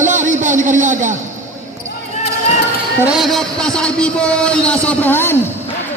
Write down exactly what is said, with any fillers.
Wala, rebound ni Cariaga. Cariaga, pasa kay Pipoy, nasobrahan.